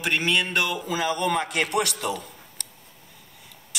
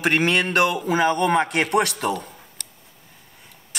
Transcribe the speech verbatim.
comprimiendo una goma que he puesto.